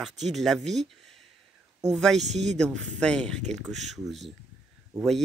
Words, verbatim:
partie de la vie, on va essayer d'en faire quelque chose. Vous voyez ?